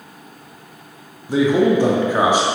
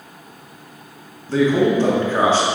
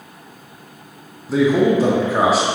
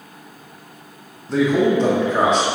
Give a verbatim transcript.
They hold that cast